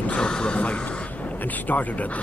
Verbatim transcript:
himself for a fight and started at the